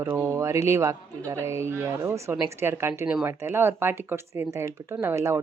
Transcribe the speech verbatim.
ಅವರು ರಿಲೀವ್ ಆಗ್ತಿದ್ದಾರೆ ಈ year. So next year continue ಮಾಡ್ತಾ ಇಲ್ಲ. ಅವ್ರು ಪಾರ್ಟಿ ಕೊಡಿಸ್ತೀನಿ ಅಂತ ಹೇಳ್ಬಿಟ್ಟು ನಾವೆಲ್ಲ